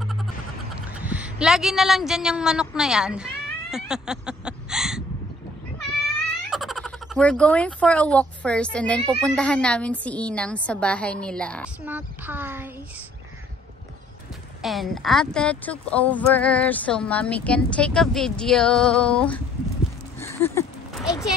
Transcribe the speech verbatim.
Lagi na lang dyan yung manok na yan. We're going for a walk first and then pupuntahan namin si Inang sa bahay nila. Smart pies. And Ate took over so Mommy can take a video.